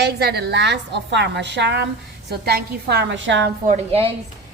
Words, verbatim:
Eggs are the last of Farmer Sham. So thank you, Farmer Sham, for the eggs.